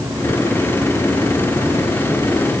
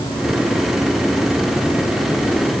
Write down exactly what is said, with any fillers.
(no speech)